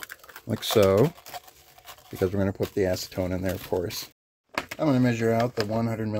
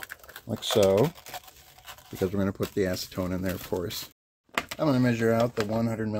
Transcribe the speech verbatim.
like so, because we're going to put the acetone in there, of course. I'm going to measure out the one hundred